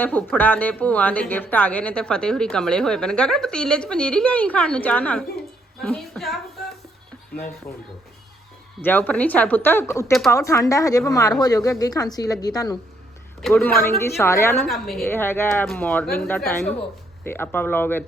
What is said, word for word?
ਫੁੱਫੜਾਂ ਦੇ ਭੂਆਂ ਦੇ ਗਿਫਟ ਆ ਗਏ ਨੇ ਤੇ ਫਤਿਹ ਹੁਰੀ ਕਮਲੇ ਹੋਏ ਪਏ ਨੇ। ਗਗਨ ਪਤੀਲੇ 'ਚ ਪੰਜੀਰੀ ਲਿਆਈ ਖਾਣ ਨੂੰ ਚਾਹ ਨਾਲ। ਜਾਓ ਉੱਪਰ ਨਹੀਂ ਛੱਡ ਪੁੱਤ, ਉੱਤੇ ਪਾਓ, ਠੰਡ ਹੈ ਹਜੇ, ਬਿਮਾਰ ਹੋ ਜਾਓਗੇ, ਅੱਗੇ ਖਾਂਸੀ ਲੱਗੀ ਤੁਹਾਨੂੰ। ਗੁੱਡ ਮਾਰਨਿੰਗ ਜੀ ਸਾਰਿਆਂ ਨੂੰ। ਇਹ ਹੈਗਾ ਮਾਰਨਿੰਗ ਦਾ ਟਾਈਮ ਤੇ ਆਪਾਂ ਵਲੌਗ